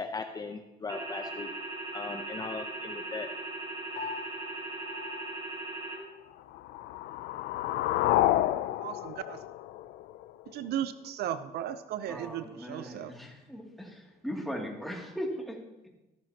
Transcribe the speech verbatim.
that happened throughout last week, um, and I'll end with that. Awesome, guys. Introduce yourself, bro. Let's go ahead and introduce oh, yourself. You funny, bro.